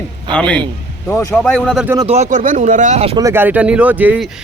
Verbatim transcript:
আমিন। তো সবাই ওনাদের জন্য দোয়া করবেন। ওনারা আসলে গাড়িটা নিল যেই